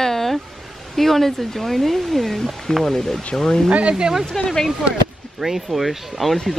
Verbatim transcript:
Uh, he wanted to join in. He wanted to join in. I, I say I want to go to the rainforest. Rainforest. I want to see